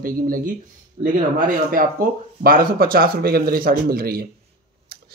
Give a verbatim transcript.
रुपए की मिलेगी, लेकिन हमारे यहाँ पे आपको बारह सौ पचास रुपए के अंदर ये साड़ी मिल रही है।